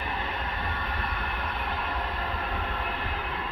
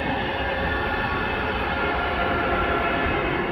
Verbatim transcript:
(no speech)